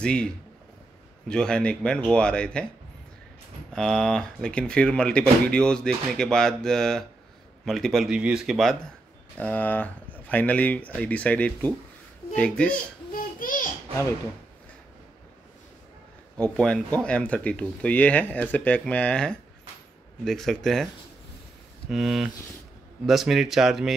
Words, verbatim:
जी जो है नेकबैंड वो आ रहे थे, आ, लेकिन फिर मल्टीपल वीडियोस देखने के बाद, मल्टीपल रिव्यूज़ के बाद finally I decided to take this. हाँ बेटू, Oppo Enco M thirty two. तो ये है, ऐसे पैक में आया है, देख सकते हैं। दस मिनट चार्ज में